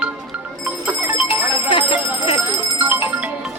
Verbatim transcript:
(no speech)